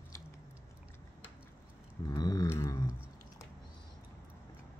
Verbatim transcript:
음.